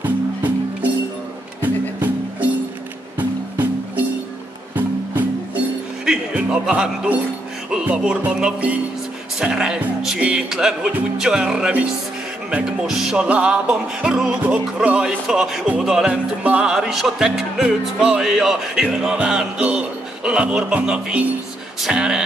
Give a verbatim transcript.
Ilyen a vándor, laborban a víz, szerencsétlen, hogy útja erre visz. Megmossa lábam, rúgok rajta, odalent már is a teknőt fajja. Jön a vándor, laborban a víz, szerencsétlen.